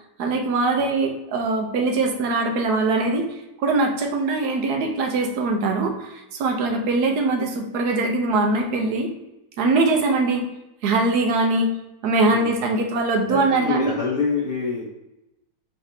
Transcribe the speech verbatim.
Like వాళ్ళది ఆహ్, పెళ్లి చేస్తున్నారు ఆడపిల్ల వాళ్ళు అనేది కూడా నచ్చకుండా ఏంటి అంటే ఇట్లా చేస్తూ ఉంటారు. సో, అట్లాగా పెళ్లయితే మాది సూపర్‌గా జరిగింది. మా అన్నయ్య పెళ్లి. అన్నీ చేశామండి. హల్దీ గాని, మెహందీ, సంగీత్ వాళ్ళొద్దు అన్నారు ఓకే. గానీ హల్దీ